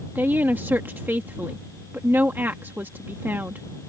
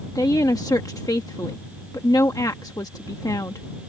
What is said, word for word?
Diana searched faithfully, but no axe was to be found.